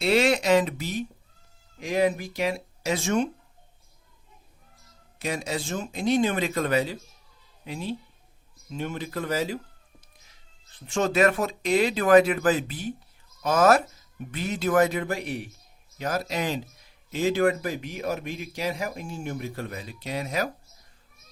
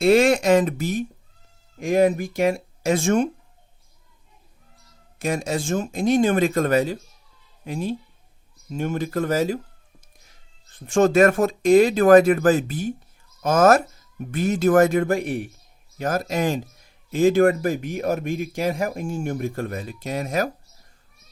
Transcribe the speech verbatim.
A and B, A and B can assume can assume any numerical value, any numerical value. So therefore A divided by B or B divided by A, yeah, and A divided by B or B can have any numerical value, can have